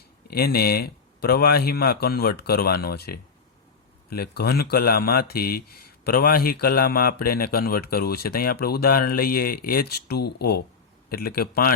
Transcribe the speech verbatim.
એને પ્રવાહીમાં કન્વર્ટ કરવાનો છે. એટલે ઘન કલામાંથી પ્રવાહી કલામાં આપણે એને કન્વર્ટ કરવું છે. તો અહીં આપણે ઉદાહરણ લઈએ એચ ટુ ઓ એટલે કે પાણી.